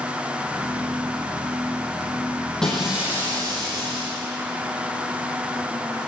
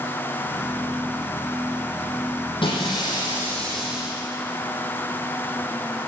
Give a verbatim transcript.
(no speech)